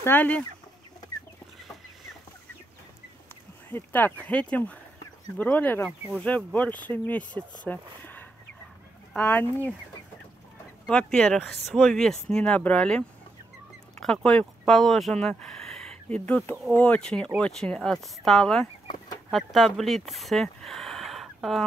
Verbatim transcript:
стали. Итак, этим бройлерам уже больше месяца. А они, во-первых, свой вес не набрали, какой положено. Идут очень-очень отстало от таблицы.